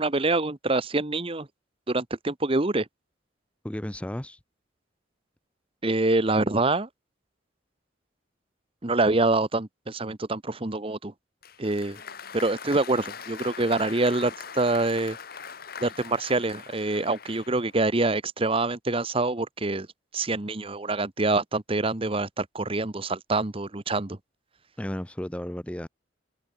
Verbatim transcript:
una pelea contra cien niños durante el tiempo que dure. ¿Tú qué pensabas? Eh, la verdad, no le había dado tan pensamiento tan profundo como tú. Eh, pero estoy de acuerdo. Yo creo que ganaría el artista de, de artes marciales, eh, aunque yo creo que quedaría extremadamente cansado porque cien niños es una cantidad bastante grande para estar corriendo, saltando, luchando. Es una absoluta barbaridad.